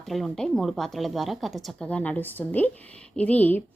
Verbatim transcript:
పాత్రలు ఉంటాయి. మూడు పాత్రల ద్వారా కథ చక్కగా నడుస్తుంది. ఇది